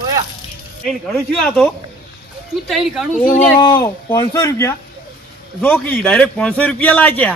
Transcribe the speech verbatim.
ઘણું શું આ તો શું તૈન ઘણું પાંચસો રૂપિયા જો કે ડાયરેક્ટ પાંચસો રૂપિયા લાગ્યા